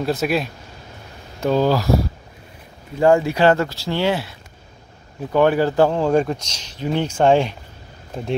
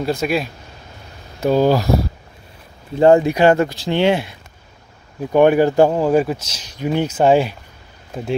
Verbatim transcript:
कर सके। तो फ़िलहाल दिखना तो कुछ नहीं है, रिकॉर्ड करता हूँ, अगर कुछ यूनिक सा आए तो देख